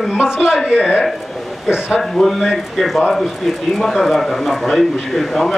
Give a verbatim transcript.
मसला ये है कि सच बोलने के बाद उसकी कीमत अदा करना बड़ा ही मुश्किल काम है।